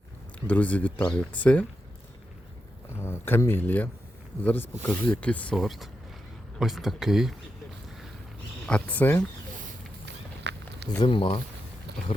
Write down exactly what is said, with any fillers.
Друзі, вітаю! Це камелія. Зараз покажу, який сорт. Ось такий. А це зима.